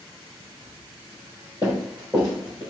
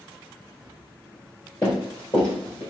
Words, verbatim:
(no speech)